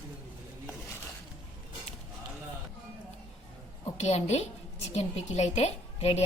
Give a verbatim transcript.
Okay అండి, chicken pickle అయితే ready.